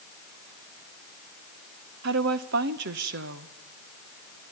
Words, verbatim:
How do I find your show?